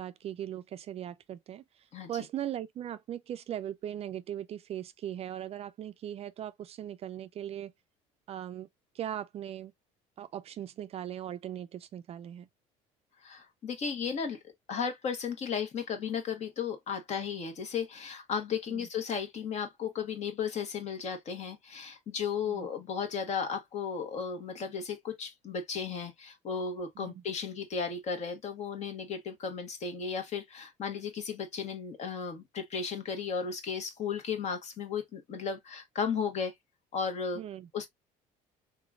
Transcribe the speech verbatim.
बात की कि लोग कैसे रिएक्ट करते हैं। हाँ जी। पर्सनल लाइफ में आपने किस लेवल पे नेगेटिविटी फेस की है? और अगर आपने की है तो आप उससे निकलने के लिए अम, क्या आपने अ, ऑप्शंस निकाले हैं, अल्टरनेटिव्स निकाले हैं? देखिए ये ना हर पर्सन की लाइफ में कभी ना कभी तो आता ही है। जैसे आप देखेंगे हुँ, सोसाइटी में आपको कभी नेबर्स ऐसे मिल जाते हैं हुँ, जो बहुत ज़्यादा आपको अ, मतलब जैसे कुछ बच्चे हैं वो हुँ, कंपटीशन की तैयारी कर रहे हैं तो वो उन्हें नेगेटिव कमेंट्स देंगे, या फिर मान लीजिए किसी बच्चे ने प्रिपरेशन करी और उसके स्कूल के मार्क्स में वो इतन- मतलब कम हो गए और हुँ, उस